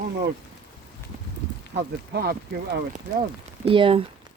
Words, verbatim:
almost have the path go ourselves. Yeah.